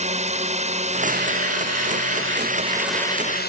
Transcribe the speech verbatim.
(no speech)